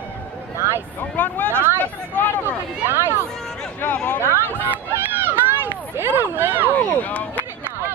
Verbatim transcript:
Nice. Don't run with us. Nice. Step in front of her. Nice. Good job, Aubrey. Nice. Nice. Hit him now. Hit it now.